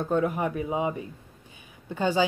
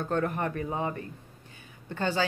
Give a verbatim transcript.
go to Hobby Lobby because I